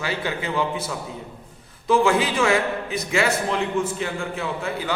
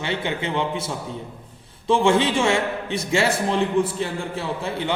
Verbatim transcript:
करके वापस आती है। तो वही जो है इस गैस मॉलिक्यूल्स के अंदर क्या होता है,